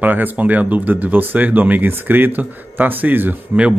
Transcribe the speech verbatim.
para responder a dúvida de vocês, do amigo inscrito. Tarcísio, meu